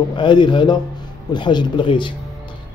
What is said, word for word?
عادل هلا والحاج البلغيتي.